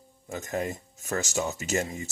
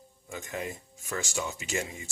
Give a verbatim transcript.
Okay, first off, begin, you